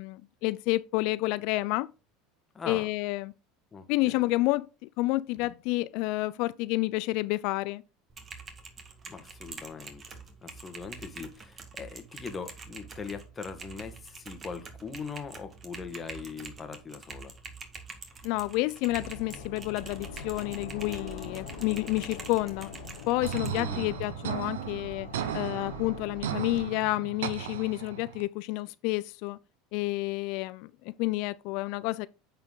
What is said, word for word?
mhmm, le zeppole con la crema. Ah, Ehm, quindi diciamo che okay. molti ho molti piatti, uhm, forti che mi piacerebbe fare. Ma assolutamente, assolutamente sì. E ti chiedo, mhmm, te li ha trasmessi qualcuno oppure li hai imparati da sola? No, questi me li ha trasmessi proprio la tradizione di cui mi mi circonda. Poi sono piatti che piacciono anche, uhm, appunto alla mia famiglia, ai miei amici, quindi sono piatti che cucino spesso, ehm, e quindi ecco è una cosa